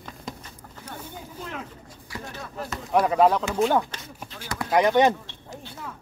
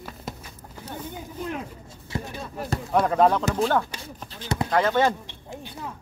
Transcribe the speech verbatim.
Ah, nakadala pa ng bola. Kaya pa yan.